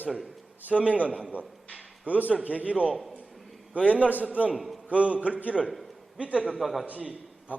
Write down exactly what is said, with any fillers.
것을 서명을 한 것, 그것을 계기로 그 옛날 썼던 그 글귀를 밑에 것과 같이